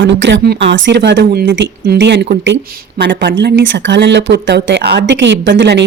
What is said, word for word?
అనుగ్రహం ఆశీర్వాదం ఉన్నది ఉంది అనుకుంటే మన పనులన్నీ సకాలంలో పూర్తవుతాయి. ఆర్థిక ఇబ్బందులు